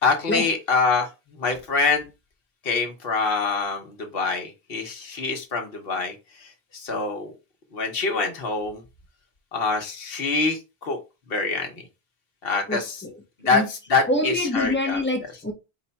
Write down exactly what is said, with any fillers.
Yeah. Actually, uh, my friend came from Dubai. He's she is from Dubai, so when she went home, uh, she cooked biryani. Uh, that's Okay. that's that is Homemade her biryani, job. like Yes.